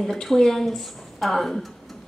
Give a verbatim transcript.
The twins, um,